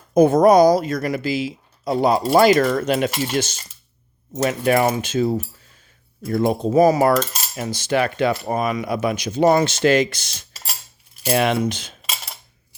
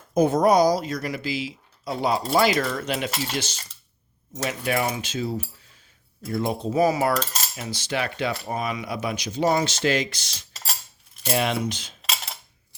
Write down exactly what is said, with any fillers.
overall, you're going to be a lot lighter than if you just went down to your local Walmart and stacked up on a bunch of long steaks and